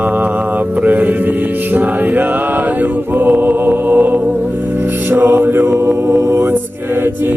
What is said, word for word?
Предвічная любов, що в людське